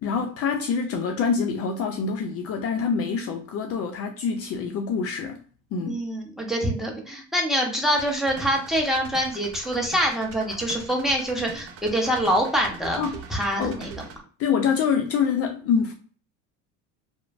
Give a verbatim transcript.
然后他其实整个专辑里头造型都是一个，但是他每一首歌都有他具体的一个故事。嗯嗯，我觉得挺特别。那你要知道，就是他这张专辑出的下一张专辑，就是封面就是有点像老版的他的那个嘛。对，我知道，就是就是他，嗯，